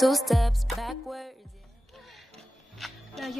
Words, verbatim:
two steps backwards.